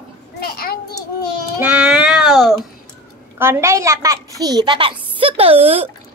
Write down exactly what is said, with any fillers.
Mẹ ăn gì nè. Nào. Còn đây là bạn khỉ và bạn sư tử.